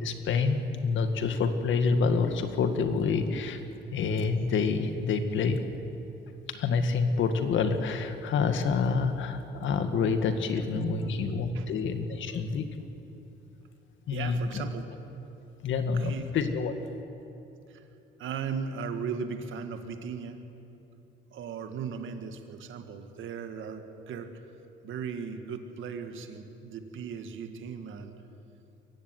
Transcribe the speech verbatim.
Spain, not just for players but also for the way uh, they they play. And I think Portugal has a, a great achievement when he won the Nation League. Yeah, for example, Yeah, no, no, he, please go on. I'm a really big fan of Vitinha or Nuno Mendes, for example. There are they're very good players in the P S G team, and